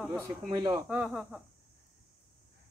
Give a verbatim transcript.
दोनशे कुमिलो